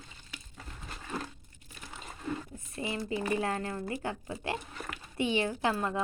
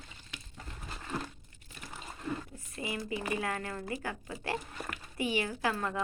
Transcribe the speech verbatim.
same పిండిలానే ఉంది, కాకపోతే తీయగా కమ్మగా